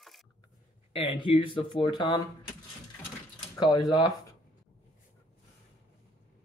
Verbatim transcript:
And here's the floor tom. Colors off.